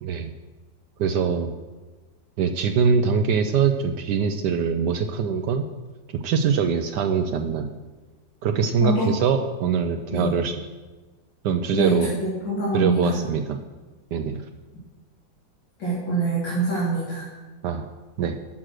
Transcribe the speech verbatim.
네. 그래서 네, 지금 단계에서 좀 비즈니스를 모색하는 건 좀 필수적인 사항이지 않나. 그렇게 어, 생각해서 오늘 네, 대화를 좀 네, 주제로 네, 공감합니다. 드려보았습니다. 네네. 네, 오늘 감사합니다. 아, 네.